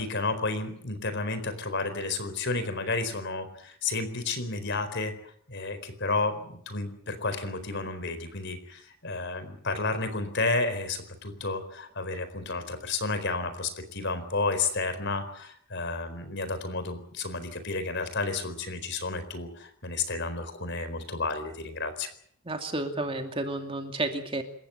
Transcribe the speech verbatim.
no, poi internamente a trovare delle soluzioni che magari sono semplici, immediate, ehm, che però tu in per qualche motivo non vedi. Quindi, ehm, parlarne con te e soprattutto avere appunto un'altra persona che ha una prospettiva un po' esterna, ehm, mi ha dato modo insomma di capire che in realtà le soluzioni ci sono e tu me ne stai dando alcune molto valide, ti ringrazio. Assolutamente, non non c'è di che.